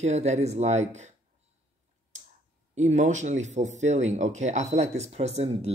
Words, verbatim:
that is like emotionally fulfilling, okay? I feel like this person